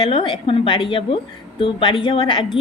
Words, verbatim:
গেল, এখন বাড়ি যাব। তো বাড়ি যাওয়ার আগে